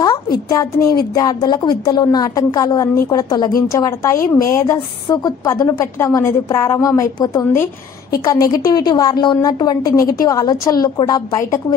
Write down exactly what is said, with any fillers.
విద్యార్థిని విద్యార్థులకు విద్యలో ఉన్న ఆటంకాలు అన్నీ కూడా తొలగించబడతాయి. మేధస్సుకు పదును పెట్టడం అనేది ప్రారంభం అయిపోతుంది. ఇక నెగిటివిటీ వారిలో ఉన్నటువంటి నెగిటివ్ ఆలోచనలు కూడా బయటకు